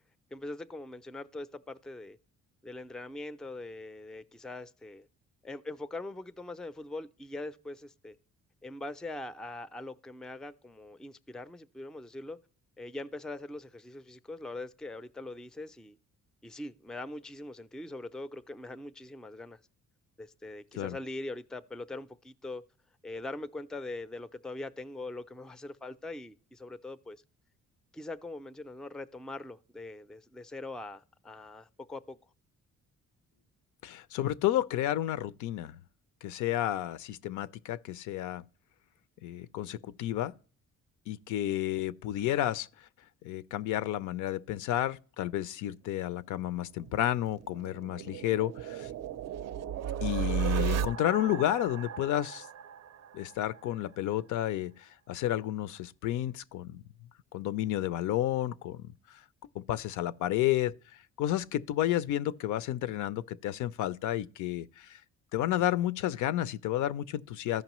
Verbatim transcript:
empezaste como a mencionar toda esta parte de del entrenamiento, de de quizá, este, en enfocarme un poquito más en el fútbol y ya después, este, en base a a a lo que me haga como inspirarme, si pudiéramos decirlo, eh, ya empezar a hacer los ejercicios físicos. La verdad es que ahorita lo dices y y sí, me da muchísimo sentido y sobre todo creo que me dan muchísimas ganas, de, este, de quizás Claro. salir y ahorita pelotear un poquito, eh, darme cuenta de de lo que todavía tengo, lo que me va a hacer falta y y sobre todo, pues, quizá como mencionas, ¿no? Retomarlo de de de cero a a poco a poco. Sobre todo crear una rutina que sea sistemática, que sea, eh, consecutiva y que pudieras, eh, cambiar la manera de pensar, tal vez irte a la cama más temprano, comer más ligero y encontrar un lugar a donde puedas estar con la pelota, eh, hacer algunos sprints con con dominio de balón, con con pases a la pared, cosas que tú vayas viendo que vas entrenando, que te hacen falta y que te van a dar muchas ganas y te va a dar mucho entusiasmo